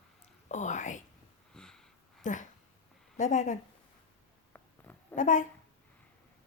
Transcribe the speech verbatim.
โอ้ยบ๊ายบายกันบ๊ายบาย